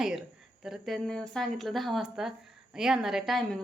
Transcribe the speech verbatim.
बाहेर. तर त्यांनी सांगितलं दहा वाजता येणार आहे टायमिंग